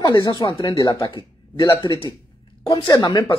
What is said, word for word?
Les gens sont en train de l'attaquer, de la traiter. Comme si elle n'a même pas